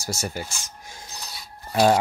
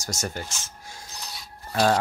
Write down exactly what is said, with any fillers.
specifics. Uh,